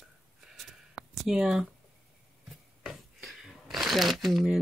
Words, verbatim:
Yeah. Got a few minutes.